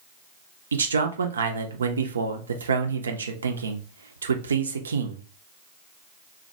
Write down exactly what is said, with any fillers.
Each dropped one island when before the throne he ventured thinking 'twould please the king.